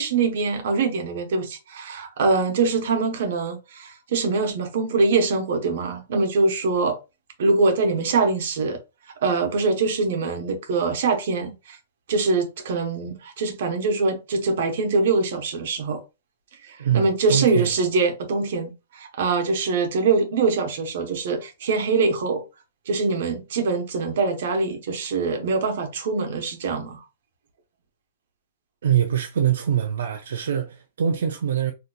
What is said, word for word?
是那边哦，瑞典那边，对不起，呃，就是他们可能就是没有什么丰富的夜生活，对吗？那么就是说，如果在你们夏令时，呃，不是，就是你们那个夏天，就是可能就是反正就是说，就就白天只有六个小时的时候，那么嗯，就剩余的冬天。时间，呃，冬天，呃，就是这六六小时的时候，就是天黑了以后，就是你们基本只能待在家里，就是没有办法出门了，是这样吗？嗯，也不是不能出门吧，只是冬天出门的人